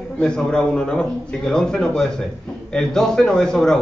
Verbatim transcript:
Me sobra uno nada más. Así que el once no puede ser. El doce no me sobra uno.